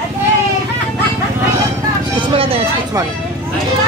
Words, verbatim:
Skits mo na tayo, skits mo.